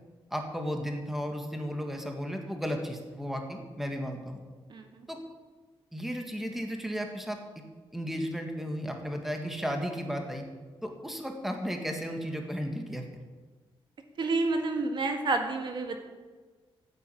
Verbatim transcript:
आपका वो दिन था और उस दिन वो लोग ऐसा बोल रहे तो वो गलत चीज़ थी, वो वाक़ई मैं भी मानता हूँ। हुँ, हुँ। तो ये जो चीज़ें थी, ये तो चलिए आपके साथ एक एंगेजमेंट में हुई, आपने बताया कि शादी की बात आई, तो उस वक़्त आपने कैसे उन चीज़ों को हैंडल किया फिर? एक्चुअली मतलब मैं शादी में भी बत